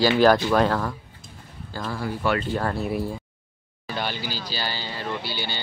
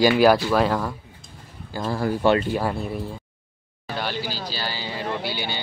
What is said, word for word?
जन भी आ चुका है यहाँ यहाँ अभी क्वालिटी आ नहीं रही है। डाल के नीचे आए हैं रोटी लेने।